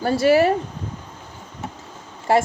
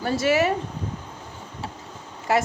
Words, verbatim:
म्हणजे